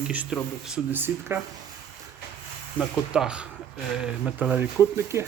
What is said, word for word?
Якісь штроби, всюди сітка, на котах е, металеві кутники.